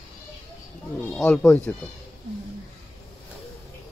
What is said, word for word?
অল্প হয়েছে তো।